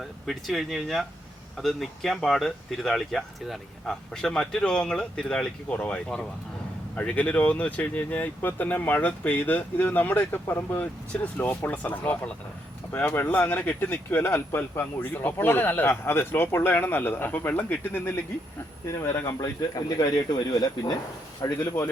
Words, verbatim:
പിടിച്ചു കഴിഞ്ഞു കഴിഞ്ഞാൽ അത് നിൽക്കാൻ പാട് തിരുതാളിക്ക തിരുതാളിക്ക ആ പക്ഷെ മറ്റു രോഗങ്ങൾ തിരുതാളിക്ക് കുറവായിരിക്കും. അഴുകല് രോഗം എന്ന് വെച്ച് കഴിഞ്ഞ് കഴിഞ്ഞാൽ ഇപ്പൊ തന്നെ മഴ പെയ്ത് ഇത് നമ്മുടെയൊക്കെ പറമ്പ് ഇച്ചിരി സ്ലോപ്പുള്ള സ്ഥലം, അപ്പൊ ആ വെള്ളം അങ്ങനെ കെട്ടി നിൽക്കുവല്ല, അല്പം അല്പം അങ്ങ് ഒഴുകി. അതെ, സ്ലോപ്പ് ഉള്ളതാണ് നല്ലത്. അപ്പൊ വെള്ളം കെട്ടി നിന്നില്ലെങ്കിൽ ഇതിന് വേറെ കംപ്ലൈന്റ് വലിയ കാര്യമായിട്ട് വരുമല്ല. പിന്നെ അഴുകല് പോലെ